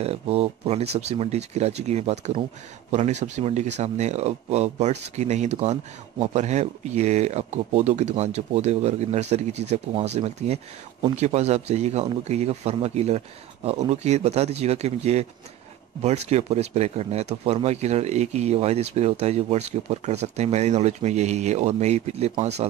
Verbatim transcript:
वो पुरानी सब्ज़ी मंडी कराची की मैं बात करूं, पुरानी सब्ज़ी मंडी के सामने बर्ड्स की नई दुकान वहाँ पर है। ये आपको पौधों की दुकान, जो पौधे वगैरह की नर्सरी की चीज़ें आपको वहाँ से मिलती हैं, उनके पास आप जाइएगा, उनको कहिएगा फर्मा किलर, उनको कहिए बता दीजिएगा कि ये बर्ड्स के ऊपर स्प्रे करना है। तो फर्मा किलर एक ही ये वाहिद स्प्रे होता है जो बर्ड्स के ऊपर कर सकते हैं। मेरी नॉलेज में यही है और मैं ही पिछले पाँच साल